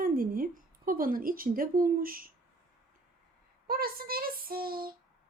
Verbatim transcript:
kendini kovanın içinde bulmuş. Burası neresi?